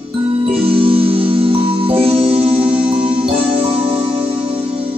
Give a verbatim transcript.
(no speech)